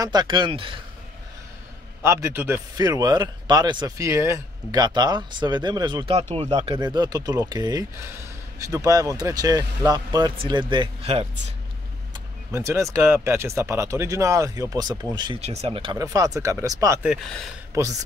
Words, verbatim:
Când update-ul de firmware pare să fie gata, să vedem rezultatul dacă ne dă totul ok și după aia vom trece la părțile de hărți. Menționez că pe acest aparat original eu pot să pun și ce înseamnă cameră față, cameră spate, pot să